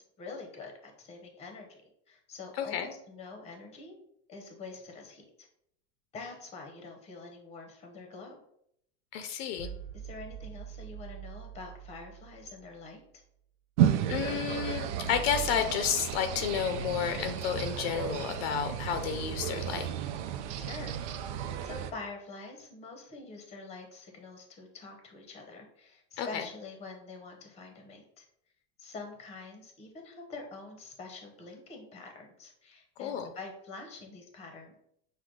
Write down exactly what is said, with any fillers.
really good at saving energy. So Okay. almost no energy is wasted as heat. That's why you don't feel any warmth from their glow. I see. Is there anything else that you want to know about fireflies and their light? Mm, I guess I'd just like to know more info in general about how they use their light. Sure. So fireflies mostly use their light signals to talk to each other, Okay. especially when they want to find a mate. Some kinds even have their own special blinking patterns, and Cool. by flashing these patterns,